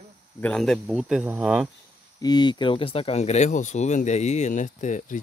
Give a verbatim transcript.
grandes butes, ajá. Y creo que hasta cangrejos suben de ahí en este